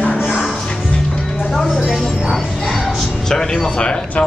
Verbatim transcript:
seventeen más, ¿eh? Chao.